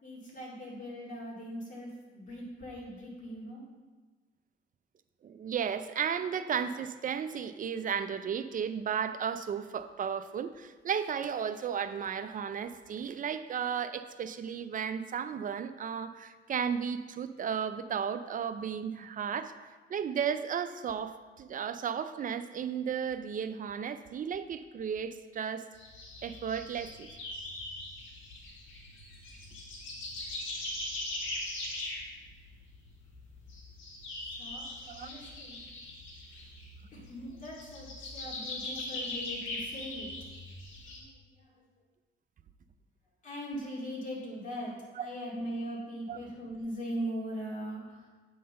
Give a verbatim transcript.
It's like they build uh, themselves brick by brick, you know. Yes, and the consistency is underrated but uh, so f- powerful. Like, I also admire honesty, like, uh, especially when someone uh, can be truth uh, without uh, being harsh. Like, there's a soft uh, softness in the real honesty, like, it creates trust effortlessly. Soft honesty. That's such a beautiful way to say it. And related to that, I admire people who listen more. Uh,